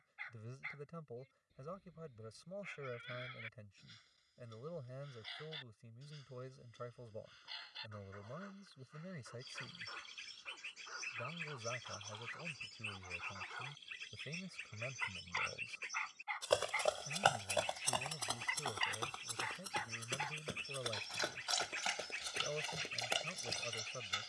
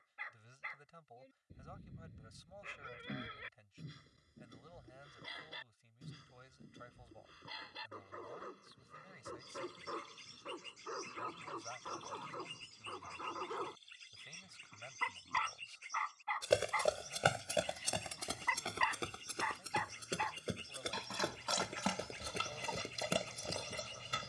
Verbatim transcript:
The visit to the temple has occupied but a small share of time and attention, and the little hands are filled with the amusing toys and trifles bought, and the little minds with the merry sights seen. Gango Zappa has its own peculiar attraction, the famous chrysanthemum balls. For a lifetime. Eloquent and countless other subjects